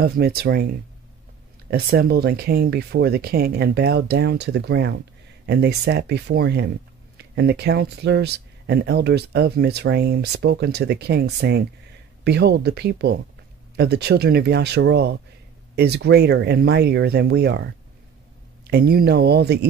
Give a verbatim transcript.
of Mitzrayim assembled and came before the king and bowed down to the ground, and they sat before him. And the counselors and elders of Mitzrayim spoke unto the king, saying, Behold, the people of the children of Yasharal is greater and mightier than we are. And you know all the